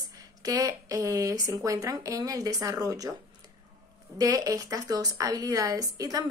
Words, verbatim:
que eh, se encuentran en el desarrollo de estas dos habilidades y también